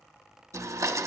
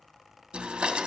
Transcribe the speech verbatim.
(no speech)